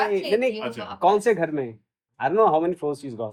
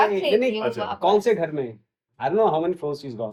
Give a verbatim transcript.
नहीं, कौन से घर में? I don't know how many floors she's got.